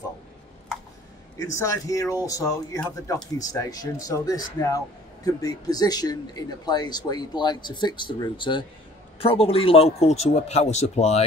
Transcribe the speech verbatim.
fold. Inside here also you have the docking station, so this now can be positioned in a place where you'd like to fix the router, probably local to a power supply.